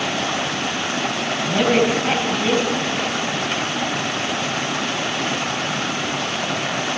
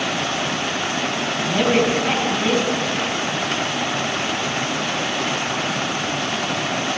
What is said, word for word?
Never expected this.